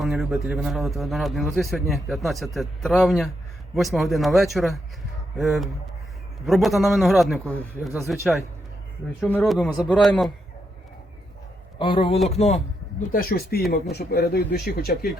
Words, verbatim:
Шановні любителі винограду та виноградної лози, сьогодні п'ятнадцяте травня, восьма година вечора. Е, робота на винограднику, як зазвичай. Що ми робимо? Забираємо агроволокно, ну те, що успіємо, тому що передають дощі хоча б кілька